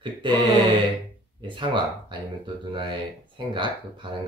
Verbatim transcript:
그때의 어. 상황 아니면 또 누나의 생각, 그 반응